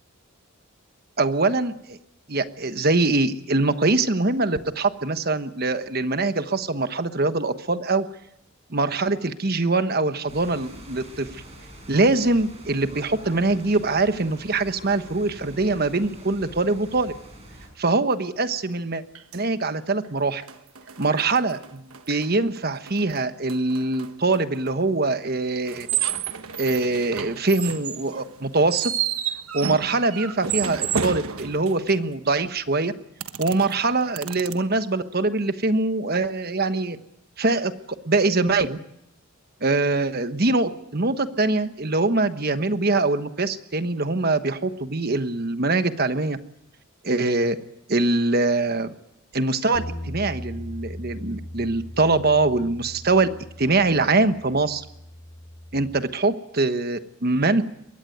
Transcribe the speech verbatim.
اولا زي ايه المقاييس المهمه اللي بتتحط مثلا للمناهج الخاصه بمرحله رياض الاطفال او مرحله الكي جي واحد او الحضانه للطفل. لازم اللي بيحط المناهج دي يبقى عارف انه في حاجه اسمها الفروق الفرديه ما بين كل طالب وطالب. فهو بيقسم المناهج على ثلاث مراحل. مرحله بينفع فيها الطالب اللي هو فهمه متوسط، ومرحله بينفع فيها الطالب اللي هو فهمه ضعيف شويه، ومرحله مناسبه للطالب اللي فهمه يعني فائق باقي زمايله. دي نقطه. النقطه الثانيه اللي هم بيعملوا بيها او المقياس الثاني اللي هم بيحطوا بيه المناهج التعليميه المستوى الاجتماعي للطلبه والمستوى الاجتماعي العام في مصر. انت بتحط من